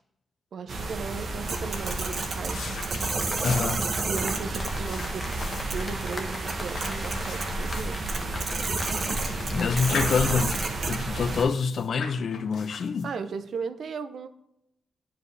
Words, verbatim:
Eu acho que não é tanto pelo meu vida de parte. E eu não sei se eu não sei se eu não sei se eu não sei se eu não sei. Mesmo chegando, todos os tamanhos de, de borrachinha? Ah, eu já experimentei algum.